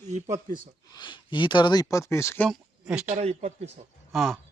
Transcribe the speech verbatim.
ಇಪ್ಪತ್ತು ಪೀಸು ಈ ಥರದ ಇಪ್ಪತ್ತು ಪೀಸ್ಗೆ ಎಷ್ಟು ಥರ ಇಪ್ಪತ್ತು ಪೀಸು ಹಾಂ